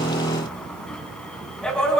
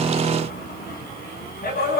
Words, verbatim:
(no speech)